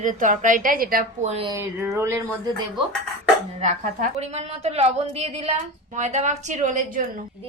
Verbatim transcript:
তরকারিটা যেটা রোলের মধ্যে দেব রাখা থাক। পরিমাণ মতো লবণ দিয়ে দিলাম, ময়দা মাখছি রোলের জন্য।